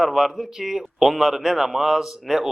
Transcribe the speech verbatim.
vardır ki onları ne namaz ne